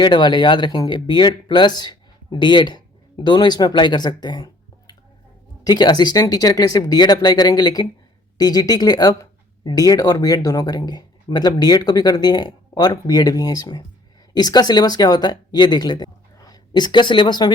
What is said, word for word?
BEd वाले याद रखेंगे, बीएड प्लस डीएड दोनों इसमें अप्लाई कर सकते हैं, ठीक है। असिस्टेंट टीचर के लिए सिर्फ डीएड अप्लाई करेंगे, लेकिन टीजीटी के लिए अब डीएड और बीएड दोनों करेंगे, मतलब डीएड को भी कर दिए हैं और बीएड भी हैं इसमें। इसका सिलेबस क्या होता है ये देख लेते हैं। इसका सिलेबस में भी